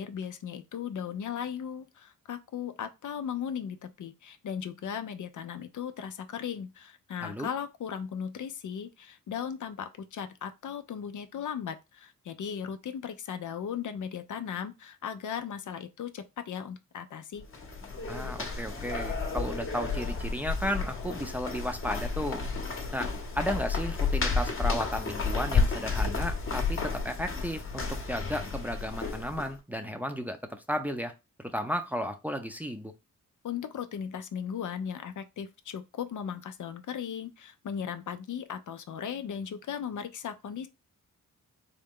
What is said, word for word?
biasanya itu daunnya layu, kaku, atau menguning di tepi, dan juga media tanam itu terasa kering. Nah, Lalu, kalau kurang nutrisi, daun tampak pucat atau tumbuhnya itu lambat. Jadi, rutin periksa daun dan media tanam agar masalah itu cepat ya untuk teratasi. ah oke oke. Kalau udah tahu ciri-cirinya kan aku bisa lebih waspada tuh. Nah, ada nggak sih rutinitas perawatan mingguan yang sederhana tapi tetap efektif untuk jaga keberagaman tanaman dan hewan juga tetap stabil ya? Terutama kalau aku lagi sibuk. Untuk rutinitas mingguan yang efektif cukup memangkas daun kering, menyiram pagi atau sore, dan juga memeriksa kondisi